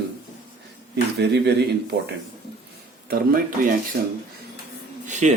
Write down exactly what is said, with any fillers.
is very very important. Thermite reaction here